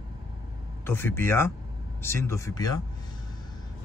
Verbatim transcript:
το ΦΠΑ, συν το ΦΠΑ,